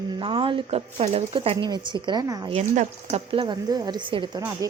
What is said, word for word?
நாலு கப் அளவுக்கு தண்ணி வச்சுக்கிறேன். நான் எந்த கப்பில் வந்து அரிசி எடுத்தனோ அதே